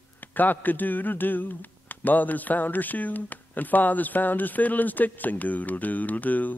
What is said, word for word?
Cock-a-doodle-doo, mother's found her shoe, and father's found his fiddle and stick. Sing doodle-doodle-doo.